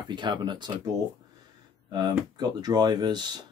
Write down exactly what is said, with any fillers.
cabinets I bought. Um, got the drivers,